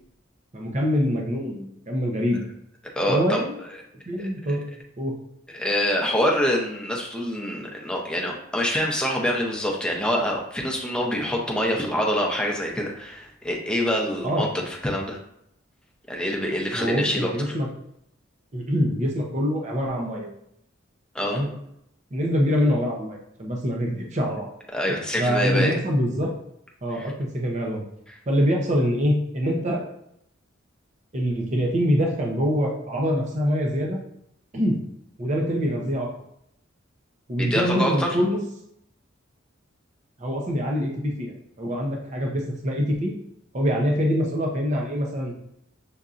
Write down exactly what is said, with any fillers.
فمكمل مجنون، مكمل غريب. اه طب. هو هو- هو- آه، حوار الناس بتقول ان إنه- يعني انا مش فاهم الصراحه هو بيعمل ايه بالظبط. يعني هو في ناس بتقول ان هو بيحط ميه في العضله او حاجه زي كده. ايه إيه بقى اه المنطق في الكلام ده؟ يعني ايه اللي بي... إيه اللي هو بيخليني بص، اشيل انت اكتر؟ جسمك جسمك كله عباره عن ميه. اه. تمام. نسبه كبيره منه عباره عن ميه، عشان بس ما نكذبش على بعض. ايوه تسعين في المية فاللي باين. بيحصل بالظبط، اه اكتر من تسعين في المية منه. فاللي بيحصل ان ايه، ان انت الكرياتين بيدخل جوه العضله نفسها ميه زياده، وده بالتالي بيغذيها اكتر، بيديها وبيديها طاقه جزء من اكتر. الفولنس. هو اصلا بيعلي الاي تي بي فيها. هو عندك حاجه في جسمك اسمها اي تي بي، هو بيعليها فيها. دي مسؤوله، فاهمني عن ايه مثلا؟